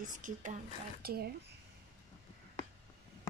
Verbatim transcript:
This cucumber right here.